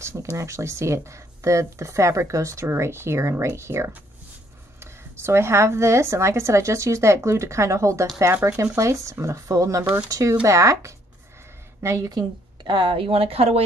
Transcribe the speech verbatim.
You can actually see it. The, the fabric goes through right here and right here. So I have this, and like I said, I just used that glue to kind of hold the fabric in place. I'm going to fold number two back. Now you can, uh, you want to cut away